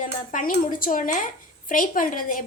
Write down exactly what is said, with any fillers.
நம்ம பண்ணி முடிச்சோடனே ஃப்ரை பண்ணுறது